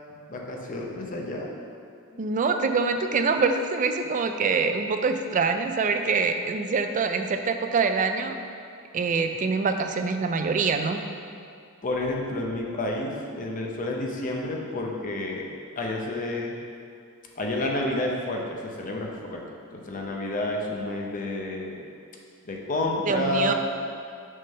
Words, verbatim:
vacaciones allá? No, te comento que no, por eso se me hizo como que un poco extraño saber que en cierto en cierta época del año, eh, tienen vacaciones la mayoría, ¿no? Por ejemplo, en mi país, en Venezuela es diciembre porque allá se, allá la Navidad es fuerte, se celebra fuerte. Entonces la Navidad es un mes de, de De unión. compra,